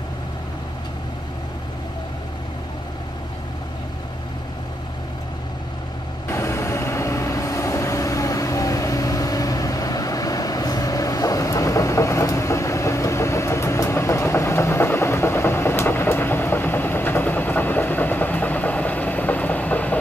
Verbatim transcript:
(no speech)